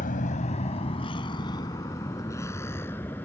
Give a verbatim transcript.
(no speech)